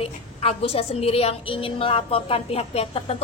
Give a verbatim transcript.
Agus sendiri yang ingin melaporkan pihak-pihak tertentu